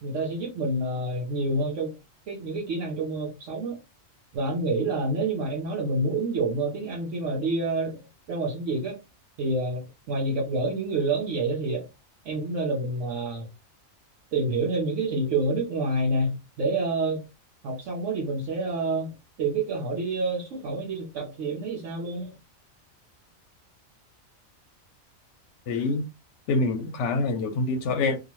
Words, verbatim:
người ta sẽ giúp mình uh, nhiều hơn trong cái những cái kỹ năng trong uh, cuộc sống đó. Và anh nghĩ là nếu như mà em nói là mình muốn ứng dụng uh, tiếng Anh khi mà đi uh, ra ngoài xin việc á, thì uh, ngoài việc gặp gỡ những người lớn như vậy đó, thì uh, em cũng nên là mình uh, tìm hiểu thêm những cái thị trường ở nước ngoài nè, để uh, học xong đó thì mình sẽ uh, tìm cái cơ hội đi uh, xuất khẩu hay đi thực tập, thì em thấy thì sao luôn. Thì thì mình cũng khá là nhiều thông tin cho em.